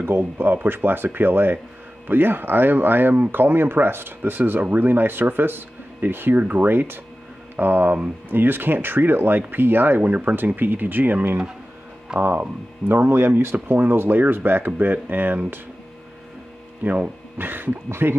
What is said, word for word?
the gold uh, push plastic P L A. But yeah, I am, I am, call me impressed. This is a really nice surface. It adhered great. Um, you just can't treat it like P E I when you're printing P E T G. I mean, um, normally I'm used to pulling those layers back a bit and, you know, making